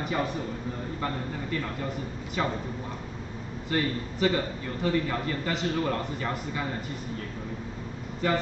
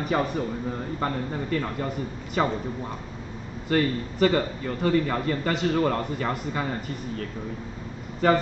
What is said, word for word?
教室，我们的一般的那个电脑教室效果就不好。所以这个有特定条件，但是如果老师想要试看看，其实也可以。